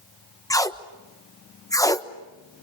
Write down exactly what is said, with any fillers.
(no speech)